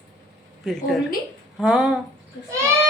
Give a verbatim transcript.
filter हा